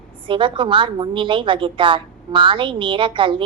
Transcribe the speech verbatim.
சிவகுமார் முன்னிலை வகித்தார். மாலை நேர கல்வி